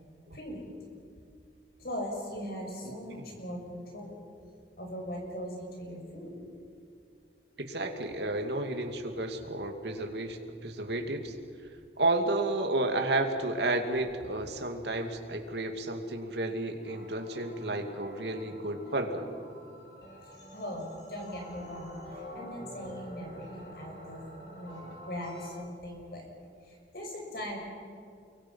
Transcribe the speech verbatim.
cremate. Plus, you have so much more control over what goes into your food. Exactly, uh, no hidden sugars or preservation, preservatives. Although uh, I have to admit, uh, sometimes I crave something really indulgent like a really good burger. Oh, don't get me wrong. I'm not saying I never eat out of, you know, grab something, but there's a time